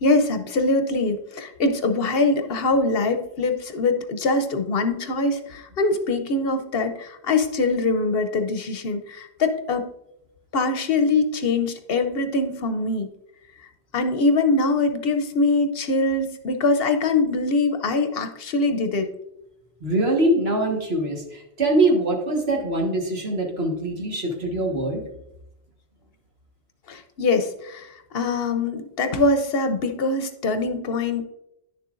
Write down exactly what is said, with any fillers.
Yes, absolutely. It's wild how life flips with just one choice. And speaking of that, I still remember the decision that uh, partially changed everything for me. And even now, it gives me chills because I can't believe I actually did it. Really? Now I'm curious. Tell me, what was that one decision that completely shifted your world? Yes, um, that was a biggest turning point